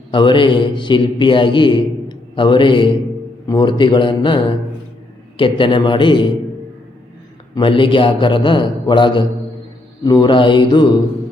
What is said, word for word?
ಅವರೇ ಶಿಲ್ಪಿಯಾಗಿ ಅವರೇ ಮೂರ್ತಿಗಳನ್ನು ಕೆತ್ತನೆ ಮಾಡಿ ಮಲ್ಲಿಗೆ ಆಕಾರದ ಒಳಗೆ ನೂರ ಐದು